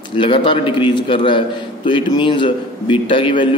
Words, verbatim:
लगातार डिक्रीज़ कर रहा है, तो इट मीन्स बीटा की वैल्यू